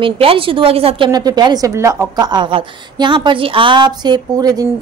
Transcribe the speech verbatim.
मेरी प्यारी सी दुआ के साथ कि हमने अपने प्यारे से बिल्ला औक़ का आगाज़। यहाँ पर जी आपसे पूरे दिन